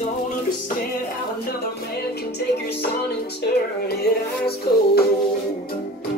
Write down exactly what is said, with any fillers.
Don't understand how another man can take your son and turn it ice cold.